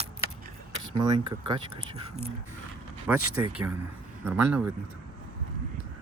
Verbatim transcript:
Маленька качка чи що. Бачите, яке воно? Нормально видно?